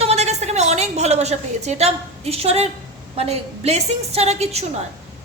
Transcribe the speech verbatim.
তোমাদের কাছ থেকে আমি অনেক ভালোবাসা পেয়েছি, এটা ঈশ্বরের মানে ব্লেসিংস ছাড়া কিচ্ছু নয়।